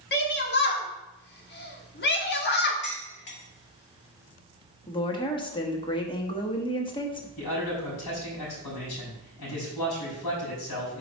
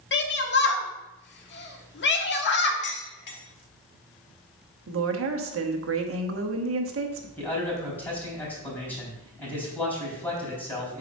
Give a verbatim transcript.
Leave me alone! Leave me alone! Lord Harriston, the great Anglo-Indian statesman. He uttered a protesting exclamation, and his flush reflected itself